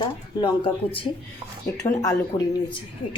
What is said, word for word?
লঙ্কা কুচি, একটুখানি আলু কুড়িয়ে নিয়েছি।